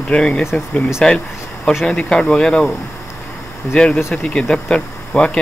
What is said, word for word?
driving licence, domicile और शनाख्ती card वगैरह ज़ेर दस्तखती के दफ्तर वाक़